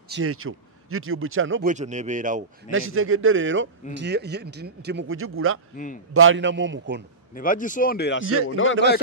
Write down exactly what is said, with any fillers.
kyekyo YouTube channel bweto nebeerawo nakitegedde leero nti nti mukujigula balinamu omukono ne bagisondera sebo